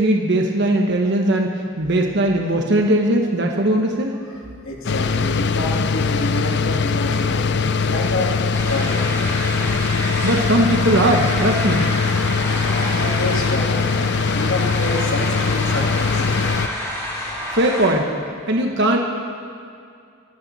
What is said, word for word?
need baseline intelligence and baseline emotional intelligence. That's what you want to say? Exactly. But some people are, trust me. Fair point. And you can't